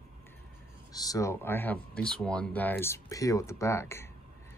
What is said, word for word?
So I have this one that is peeled back.